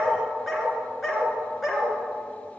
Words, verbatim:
(no speech)